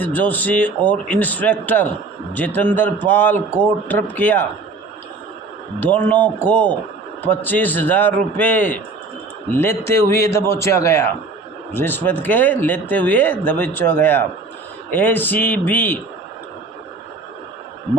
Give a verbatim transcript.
जोशी और इंस्पेक्टर जितेंद्र पाल को ट्रैप किया। दोनों को पच्चीस हजार रुपये लेते हुए दबोचा गया। रिश्वत के लेते हुए दबोचा गया। ए सी बी